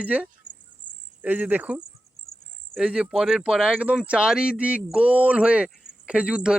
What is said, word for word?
এই যে এই যে দেখুন, এই যে পরের পর একদম চারিদিক গোল হয়ে খেজুর ধরে